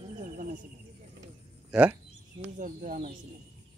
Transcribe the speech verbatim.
হ্যাঁ